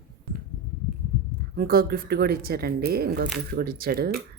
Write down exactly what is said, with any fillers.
ఇంకో గిఫ్ట్ కూడా ఇచ్చారండి, ఇంకో గిఫ్ట్ కూడా ఇచ్చాడు.